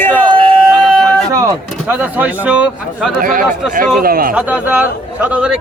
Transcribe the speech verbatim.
সাত হাজার ছয়শো, সাত হাজার ছয়শো, সাত হাজার, সাত হাজার